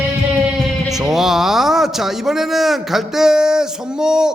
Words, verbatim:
좋아. 자, 이번에는 갈 때 손목